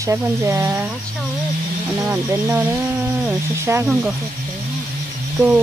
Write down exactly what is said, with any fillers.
sẽ phân giờ nó làm bên nó nữa xa xa không có cô